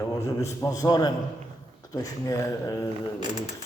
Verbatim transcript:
Żeby sponsorem ktoś mnie